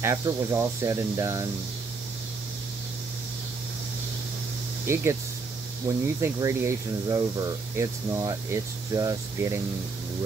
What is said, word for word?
after it was all said and done, it gets, when you think radiation is over, it's not. It's just getting